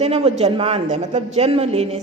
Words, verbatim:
ना वो जन्मांध है, मतलब जन्म लेने